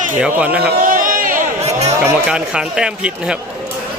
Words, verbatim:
เดี๋ยวก่อนนะครับกรรมการขานแต้มผิดนะครับ